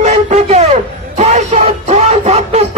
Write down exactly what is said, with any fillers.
থেকে ছয়শো ছয় ছাব্বিশ